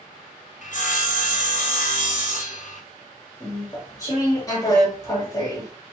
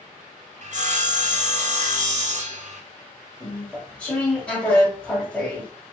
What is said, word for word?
Tuning Emperor Part three.